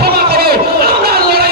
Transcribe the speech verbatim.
ক্ষমা করো। আমরা লড়াই